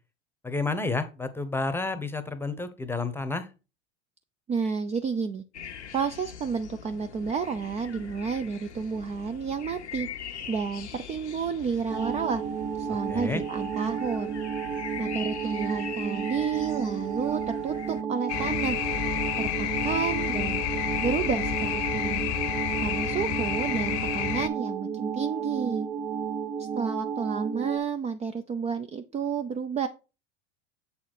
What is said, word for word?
Bagaimana ya batu bara bisa terbentuk di dalam tanah? Nah, jadi gini, proses pembentukan batu bara dimulai dari tumbuhan yang mati dan tertimbun di rawa-rawa selama Oke, jutaan tahun. Materi tumbuhan tadi lalu tertutup oleh tanah, tertekan dan berubah secara alami karena suhu dan tekanan yang makin tinggi. Setelah waktu lama, materi tumbuhan itu berubah